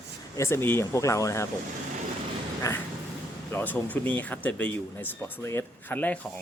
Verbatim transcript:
เอส เอ็ม อี อย่างพวกเรานะครับผมอ่ะรอชมชุดนี้ครับจะไปอยู่ใน Sport เอส คันแรกของ